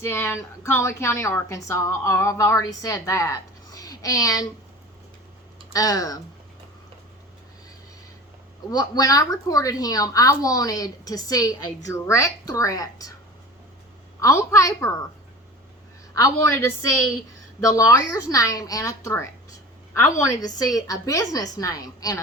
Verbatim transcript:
in Conway County, Arkansas. I've already said that. And uh, when I recorded him, I wanted to see a direct threat on paper. I wanted to see the lawyer's name and a threat. I wanted to see a business name and a